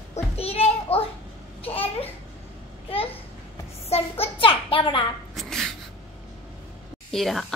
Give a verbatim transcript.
उतरे और फिर सन को चाटा बना। ये रहा